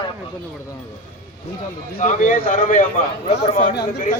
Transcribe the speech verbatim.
ఇబ్బంది పడుతున్నాడు.